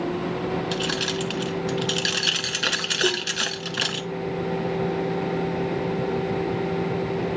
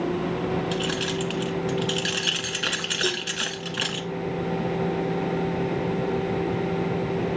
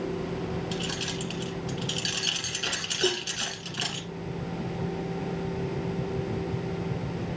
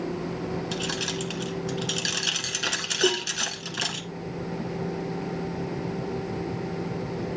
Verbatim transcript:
(no speech)